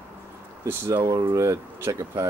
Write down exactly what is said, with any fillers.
This is our uh, checker pack.